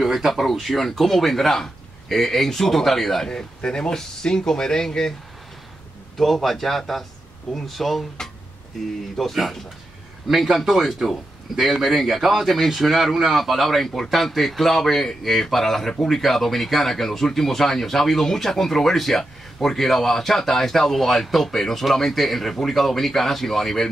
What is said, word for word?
de esta producción, ¿cómo vendrá eh, en su totalidad? Eh, tenemos cinco merengues, dos bachatas, un son y dos salsas. Me encantó esto del merengue. Acabas de mencionar una palabra importante, clave eh, para la República Dominicana, que en los últimos años ha habido mucha controversia porque la bachata ha estado al tope, no solamente en República Dominicana, sino a nivel